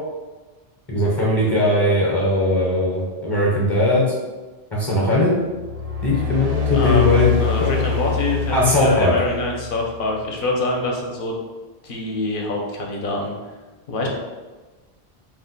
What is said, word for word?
Wie gesagt, Family Guy, äh, American Dad. Gab's da noch eine, die ich genannt hatte? Die Ähm, beiden? äh, Rick and Morty, Ah, Family South Guy, Park. American Dad, South Park. Ich würde sagen, das sind so die Hauptkandidaten. Wobei ich